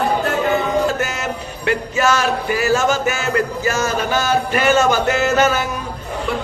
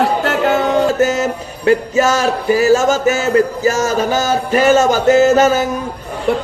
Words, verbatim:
विद्यार्थे लभते विद्याधनार्थे लभते धनम्